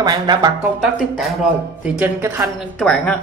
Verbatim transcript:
Các bạn đã bật công tắc tiếp cận rồi thì trên cái thanh các bạn á